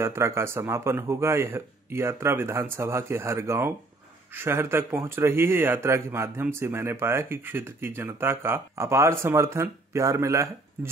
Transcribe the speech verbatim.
यात्रा का समापन होगा। यह यात्रा विधानसभा के हर गांव शहर तक पहुंच रही है। यात्रा के माध्यम से मैंने पाया कि क्षेत्र की जनता का अपार समर्थन प्यार मिला है।